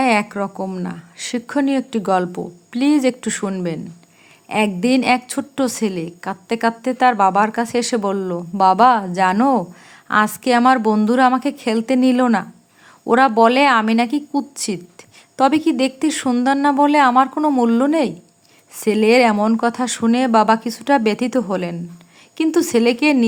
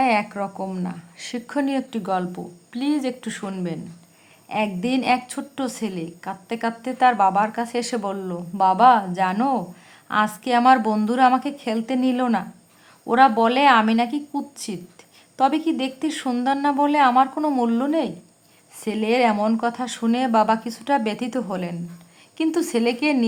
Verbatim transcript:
একরকম না, শিক্ষণীয় একটি গল্প, প্লিজ একটু শুনবেন। একদিন এক ছোট্ট ছেলে কাঁদতে কাঁদতে তার বাবার কাছে এসে বলল, বাবা জানো, আজকে আমার বন্ধুরা আমাকে খেলতে নিল না। ওরা বলে আমি নাকি কুৎসিত, তবে কি দেখতে সুন্দর না বলে আমার কোনো মূল্য নেই? ছেলের এমন কথা শুনে বাবা কিছুটা ব্যথিত হলেন, কিন্তু ছেলেকে